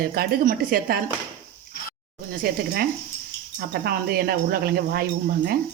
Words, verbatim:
கடுகு மட்டும் சேர்த்தா கொஞ்சம் சேர்த்துக்கிறேன். அப்போ தான் வந்து ஏன்னா உருளைக்கிழங்கு வாய் ஊம்பாங்க.